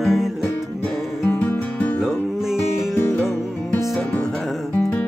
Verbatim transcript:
I left a man, lonely, lonesome heart.